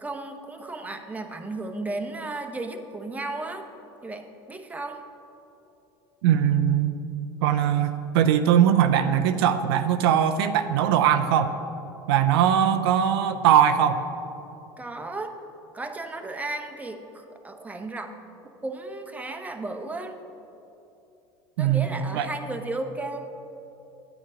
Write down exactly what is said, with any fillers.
không cũng không ảnh làm ảnh hưởng đến uh, giờ giấc của nhau á, thì bạn biết không? Ừm, còn ờ, vậy thì tôi muốn hỏi bạn là cái chợ của bạn có cho phép bạn nấu đồ ăn không? Và nó có to hay không? có có cho nó được ăn thì ở khoảng rộng cũng khá là bự á, tôi nghĩ là Ừm, ở vậy hai người thì ok.